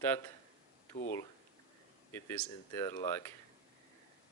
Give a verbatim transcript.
that tool, it is in there like